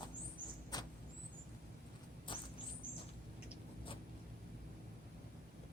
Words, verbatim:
(no speech)